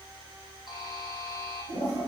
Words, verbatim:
(no speech)